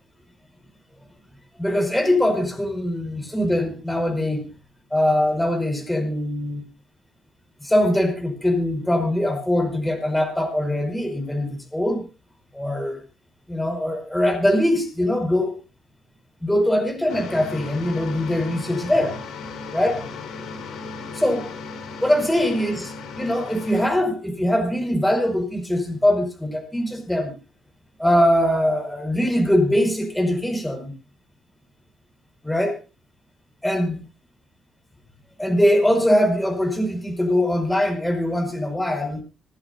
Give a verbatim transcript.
Because any public school student nowadays uh, nowadays can, some of them can probably afford to get a laptop already, even if it's old, or you know, or, or at the least, you know, go go to an internet cafe and you know do their research there, right? So what I'm saying is, you know, if you have if you have really valuable teachers in public school that teaches them uh, really good basic education, right? And and they also have the opportunity to go online every once in a while,